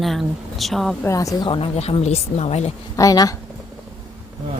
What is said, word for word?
นางชอบเวลาซื้อของนางจะทำลิสต์มาไว้เลยอะไรนะ